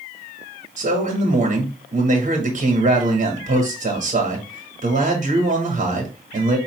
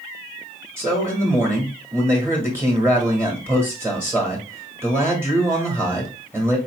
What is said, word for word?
So in the morning, when they heard the king rattling at the posts outside, the lad drew on the hide and lit